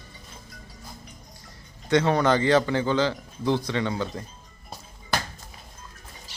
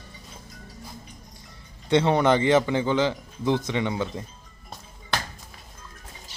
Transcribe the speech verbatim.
ਤੇ ਹੁਣ ਆ ਗਈ ਆਪਣੇ ਕੋਲ ਦੂਸਰੇ ਨੰਬਰ ਤੇ।